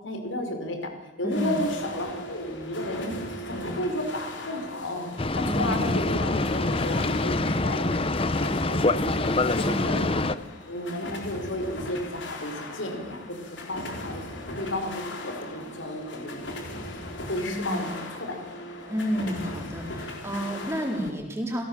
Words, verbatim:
它有料酒的味道，有的料酒少了，有一个人不会说把更好，它会，一般来说，嗯，就是说有一些讲的一些建议啊，或者是方法，可以帮我们克服这种焦虑和忧郁，可以适当的出来。嗯，好的。呃，那你平常